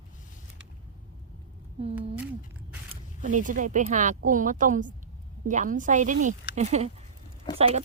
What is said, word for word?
วันนี้จะได้ไปหากุ้งมาต้มยำใส่ได้นี่ ใส่กับ